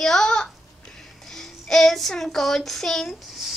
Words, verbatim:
Here is some gold things.